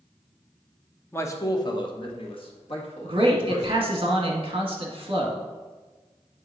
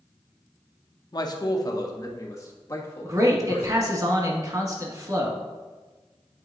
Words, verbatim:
My schoolfellows met me with spiteful Great, it passes on in constant flow.